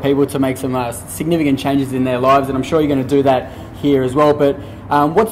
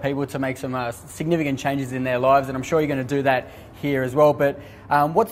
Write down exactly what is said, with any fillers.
people to make some uh, significant changes in their lives, and I'm sure you're going to do that here as well. But um, what's